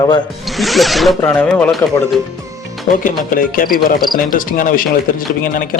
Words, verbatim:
வீட்டில் செல்ல பிராணியாகவே வளர்க்கப்படுது. ஓகே மக்களே, கேபிபாரா பற்றின இன்ட்ரெஸ்டிங்கான விஷயங்களை தெரிஞ்சுருப்பீங்கன்னு நினைக்கிறேன்.